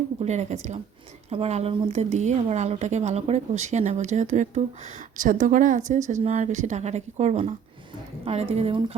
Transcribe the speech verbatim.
গুলে রেখেছিলাম। আবার আলুর মধ্যে দিয়ে আবার আলুটাকে ভালো করে কষিয়ে নেব, যেহেতু একটু সেদ্ধ করা আছে সেজন্য আর বেশি ডাকাডাকি করব না। আর এদিকে দেখুন